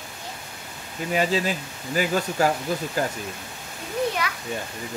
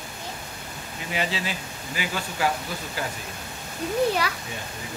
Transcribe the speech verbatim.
Ini aja nih. Ini gue suka, gue suka sih. Ini ya? Iya, jadi gue